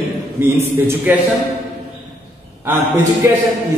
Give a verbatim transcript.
means education, and education is